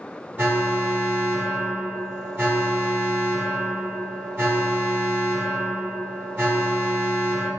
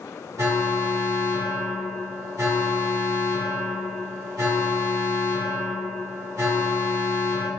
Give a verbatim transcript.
(no speech)